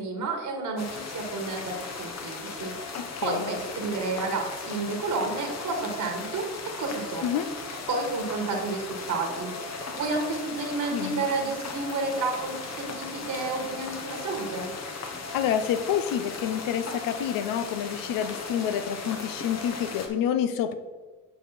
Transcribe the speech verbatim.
prima è una notizia con tutti. Poi beh, scrivere ai ragazzi in due colonne cosa sento e cosa so. Mm-hmm. Poi confrontare i risultati. Vuoi altri suggerimenti per distinguere tra scientifiche e opinioni sulla salute? Allora, se poi sì, perché mi interessa capire, no, come riuscire a distinguere tra fonti scientifiche e opinioni so